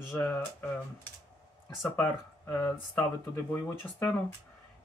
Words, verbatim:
вже е, сапер е, ставить туди бойову частину